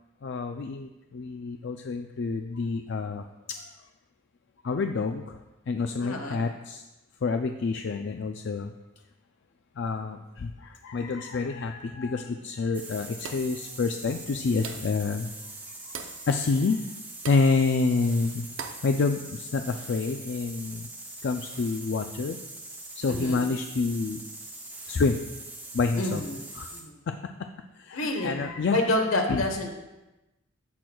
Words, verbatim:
Uh, we we also include the uh, our dog and also my cats for a vacation, and also uh, my dog's very happy because it's her uh, it's his first time to see a, uh, a sea, and my dog is not afraid and comes to water, so he managed to swim by himself. And Really? uh, yeah, My dog that doesn't.